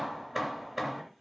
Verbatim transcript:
(no speech)